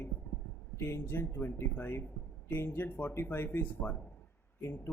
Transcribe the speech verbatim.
tangent twenty-five, tangent forty-five is one, into